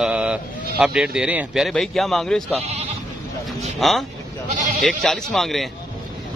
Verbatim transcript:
Update दे रहे हैं। प्यारे भाई क्या मांग रहे हो इसका? हाँ एक चालीस मांग रहे हैं।